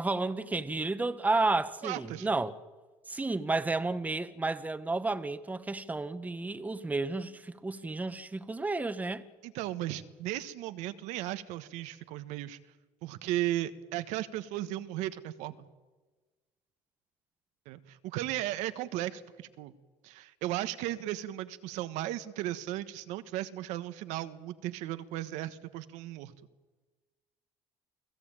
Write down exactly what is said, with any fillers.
Falando de quem? De Riddle? Ah, sim. Quartas. Não. Sim, mas é uma me... mas é novamente uma questão de os meios não justificam, os fins não justificam os meios, né? Então, mas nesse momento nem acho que é os fins justificam os meios, porque aquelas pessoas iam morrer de qualquer forma. O Cullen é, é complexo, porque tipo, eu acho que ele teria sido uma discussão mais interessante se não tivesse mostrado no final o Uther chegando com o exército depois de todo mundo morto.